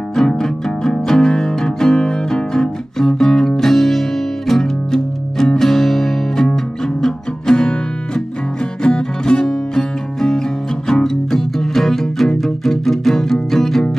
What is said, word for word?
(no speech)